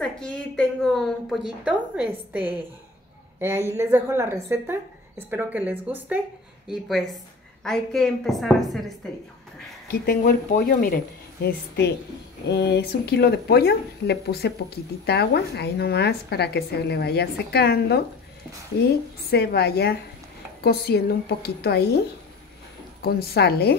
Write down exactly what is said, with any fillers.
Aquí tengo un pollito, este, eh, ahí les dejo la receta, espero que les guste y pues hay que empezar a hacer este video. Aquí tengo el pollo, miren, este, eh, es un kilo de pollo, le puse poquitita agua, ahí nomás para que se le vaya secando y se vaya cociendo un poquito ahí con sal, ¿eh?